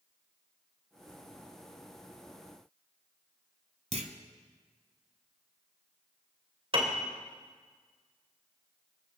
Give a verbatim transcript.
(no speech)